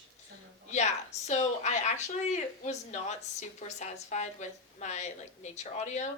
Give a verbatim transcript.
Yeah, so I actually was not super satisfied with my like nature audio.